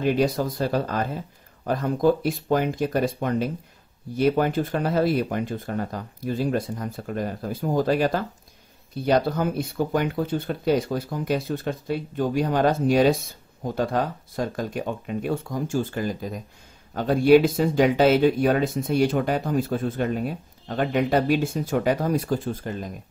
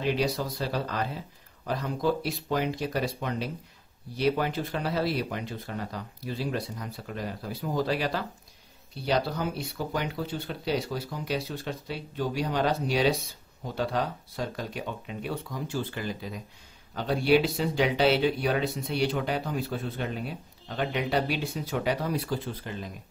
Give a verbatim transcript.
Radius of circle are है और हमको इस पॉइंट के करस्पॉन्डिंग ये पॉइंट चूज करना था और ये पॉइंट चूज करना था यूजिंग ब्रेसेनहेम सर्कल। तो इसमें होता क्या था कि या तो हम इसको पॉइंट को चूज करते हैं, इसको इसको हम कैसे चूज करते थे, जो भी हमारा नियरेस्ट होता था सर्कल के ऑक्टेंट के उसको हम चूज कर लेते थे। अगर ये डिस्टेंस डेल्टा ए जो ये वाला डिस्टेंस है ये छोटा है तो हम इसको चूज कर लेंगे, अगर डेल्टा बी डिस्टेंस छोटा है तो हम इसको चूज कर लेंगे।